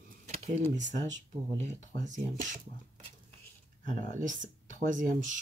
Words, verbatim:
Quel message pour les troisième choix? Alors, le troisième choix.